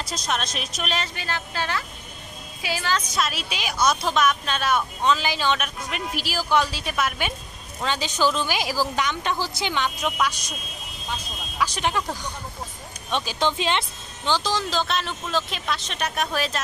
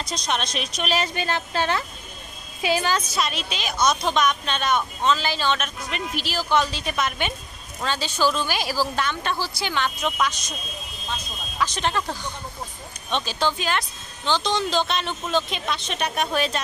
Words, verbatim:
আচ্ছা সরাসরি চলে আসবেন আপনারা ফেমাস শাড়িতে, অথবা আপনারা অনলাইনে অর্ডার করবেন, ভিডিও কল দিতে পারবেন ওনাদের শোরুমে, এবং দামটা হচ্ছে মাত্র পাঁচশো পাঁচশো টাকা তো ওকে। তো ভিউয়ার্স, নতুন দোকান উপলক্ষে পাঁচশো টাকা হয়ে যাচ্ছে।